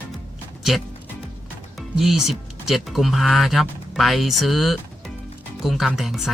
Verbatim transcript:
เจ็ด ยี่สิบเจ็ดกุมภาครับไปซื้อกรุงกำแพงไซ